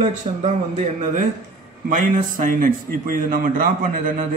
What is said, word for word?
லட்சம் தான் வந்து என்னது மைனஸ் sin x. இப்போ இது நம்ம டிரா பண்ணது என்னது